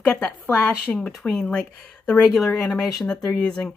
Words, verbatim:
got that flashing between like the regular animation that they're using